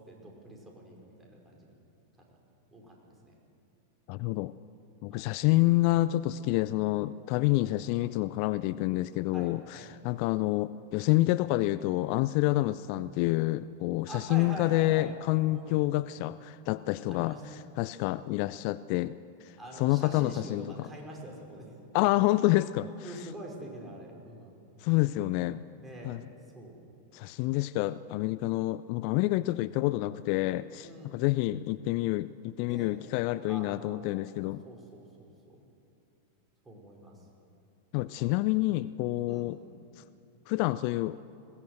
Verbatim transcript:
でどっぷりそばに行くみたいな感じ方多かったですね。なるほど。僕、写真がちょっと好きで、その、旅に写真いつも絡めていくんですけはい。ど、なんかあの、ヨセミテとかで言うと、アンセル・アダムスさんっていう、こう、あ、写真はいはいはいは家でい。環境学者だった人が、ありました。確かいらっしゃって、あの、その方の写真写真とか、集とか買いましたよ、そこで。ああ、本当ですか。うん、すごい素敵なあれ。うん。そうですよね。ねえ、そ写真でしかアメリカの、僕アメリカにちょっと行ったことなくて、う。うなんかぜん。ひ行ってみる、行ってみる機会があるといいなと思ってるんですけど、ああ、そうそうそうそう。そう思います。なんかちなみに、こうん。う、普段そういう